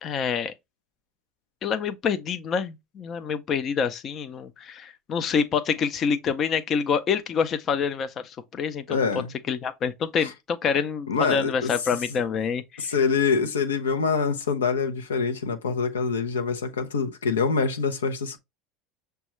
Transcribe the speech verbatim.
É, ele é meio perdido, né? Ele é meio perdido assim, não, não sei, pode ser que ele se ligue também, né? Que ele, go- ele que gosta de fazer aniversário surpresa, então pode É. ser que ele já pense, estão querendo fazer aniversário pra mim Mas também. se ele, se ele vê uma sandália diferente na porta da casa dele, já vai sacar tudo, porque ele é o mestre das festas